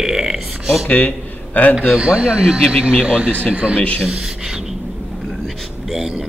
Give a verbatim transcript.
Yes. Okay. And uh, why are you giving me all this information? Then